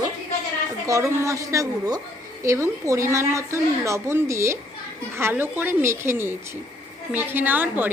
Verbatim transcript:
গরম মশলা গুঁড়ো এবং পরিমাণ মতন লবণ দিয়ে ভালো করে মেখে নিয়েছি। মেখে নেওয়ার পরে